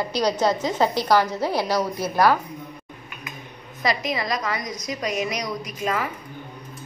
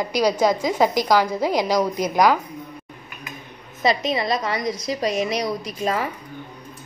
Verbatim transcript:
சட்டி வச்சாச்சு. சட்டி காஞ்சதும் எண்ணெய் ஊற்றிடலாம். சட்டி நல்லா காஞ்சிருச்சு. இப்போ எண்ணெயை ஊற்றிக்கலாம்.